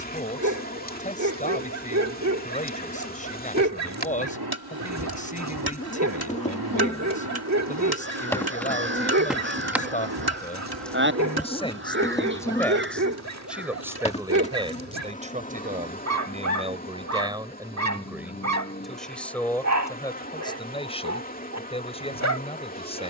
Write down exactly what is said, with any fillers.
Fourth, Tess Darbyfield, courageous as she naturally was, had been exceedingly timid on wheels. The least irregularity of motion startled her. In sense that he was vexed, she looked steadily ahead as they trotted on near Melbury Down and Wingreen, till she saw, to her consternation, that there was yet another descent